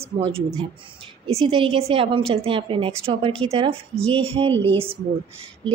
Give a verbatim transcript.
मौजूद हैं। इसी तरीके से अब हम चलते हैं अपने नेक्स्ट टॉपर की तरफ। ये है लेस मोड।